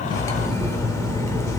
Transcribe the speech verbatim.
(no speech)